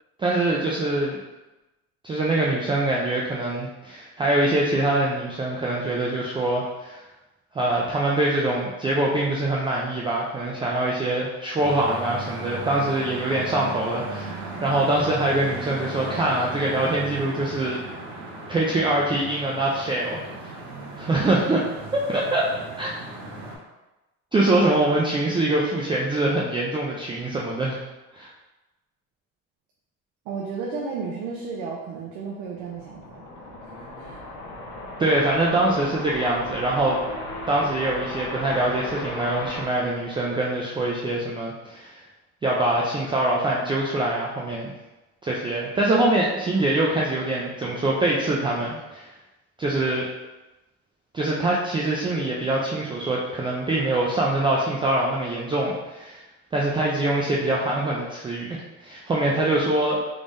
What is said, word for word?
但是就是就是那个女生感觉可能还有一些其他的女生可能觉得就说，呃，她们对这种结果并不是很满意吧，可能想要一些说法呀什么的，当时也有点上头了。然后当时还有一个女生就说，看啊，这个聊天记录就是 patriarchy in a nutshell。就说什么我们群是一个父权制很严重的群什么的。哦，我觉得站在女生的视角，可能真的会有这样的想法。对，反正当时是这个样子，然后当时也有一些不太了解事情来龙去脉的女生跟着说一些什么要把性骚扰犯揪出来啊，后面这些，但是后面欣姐又开始有点怎么说背刺他们，就是就是她其实心里也比较清楚，说可能并没有上升到性骚扰那么严重，但是她一直用一些比较含混的词语，后面她就说